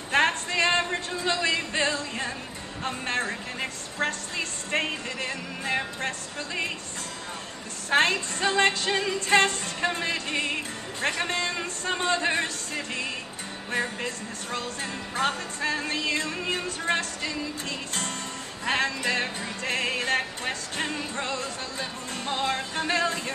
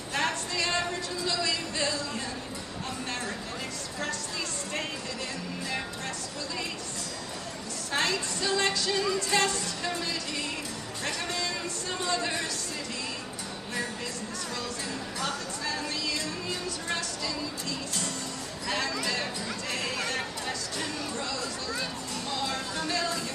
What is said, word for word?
That's the average Louisvillian, American expressly stated in their press release. The site selection test committee recommends some other city where business rolls in profits and the unions rest in peace. And every day that question grows a little more familiar.